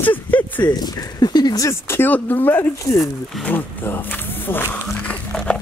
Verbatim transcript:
just hit it. You just killed the mannequin. What the fuck?